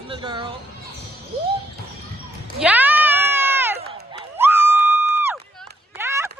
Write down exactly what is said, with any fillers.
The girl. Yes! Woo! Yes!